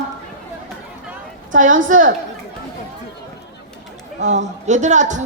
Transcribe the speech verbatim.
자, 연습. 어, 얘들아 두